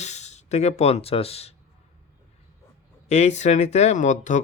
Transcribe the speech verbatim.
থেকে পঞ্চাশ এই শ্রেণীতে মধ্য